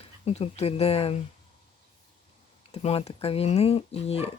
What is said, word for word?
Тут іде тема така війни, і